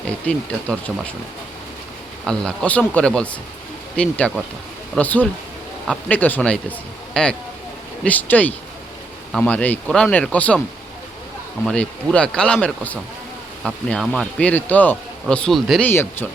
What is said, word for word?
এই তিনটা তর্জমা শুনে আল্লাহ কসম করে বলছে তিনটা কথা রসুল আপনাকে শোনাইতেছি। এক, নিশ্চয়ই আমার এই কোরআনের কসম, আমার এই পুরা কালামের কসম, আপনি আমার প্রেরিত রসুলদেরই একজন।